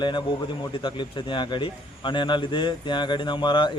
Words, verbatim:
લઈને બહુ બધી મોટી તકલીફ છે ત્યાં આગળ, અને એના લીધે ત્યાં આગળના અમારા